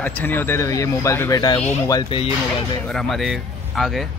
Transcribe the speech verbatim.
अच्छा नहीं होते तो ये मोबाइल पे बैठा है, वो मोबाइल पे, ये मोबाइल पे, और हमारे आ गए